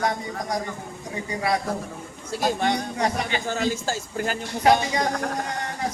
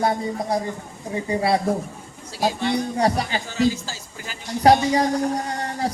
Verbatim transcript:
lang yung mga retirado. Sige, at yung nasa active. Ang sabi nga nung